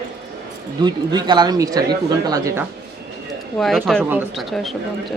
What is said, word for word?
দুই দুই কালারের মিক্সচার কি পুরান কালার যেটা হোয়াইট আর ছয়শো পঞ্চাশ টাকা ছয়শো পঞ্চাশ